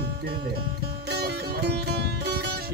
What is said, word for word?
Deri de.